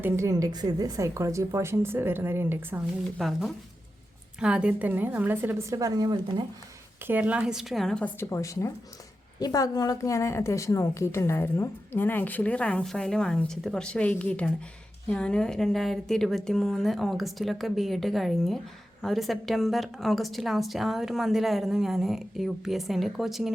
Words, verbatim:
ഇതിൻ്റെ ഇൻഡെക്സ് ഇത് psychology portions വരുന്നൊരു ഇൻഡെക്സാണ് ഈ ഭാഗം. ആദ്യം തന്നെ നമ്മളെ സിലബസിൽ പറഞ്ഞ പോലെ തന്നെ കേരള ഹിസ്റ്ററിയാണ് ഫസ്റ്റ് പോർഷന്. ഈ ഭാഗങ്ങളൊക്കെ ഞാൻ അത്യാവശ്യം നോക്കിയിട്ടുണ്ടായിരുന്നു. ഞാൻ ആക്ച്വലി റാങ്ക് ഫയൽ വാങ്ങിച്ചത് കുറച്ച് വൈകിട്ടാണ്. ഞാൻ രണ്ടായിരത്തി ഇരുപത്തി മൂന്ന് ഓഗസ്റ്റിലൊക്കെ ബി എഡ് കഴിഞ്ഞ് ആ ഒരു സെപ്റ്റംബർ ഓഗസ്റ്റ് ലാസ്റ്റ് ആ ഒരു മന്തിലായിരുന്നു ഞാൻ യു പി എസ് സിൻ്റെ കോച്ചിങ്ങിന്